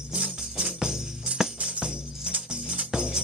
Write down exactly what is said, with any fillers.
(no speech)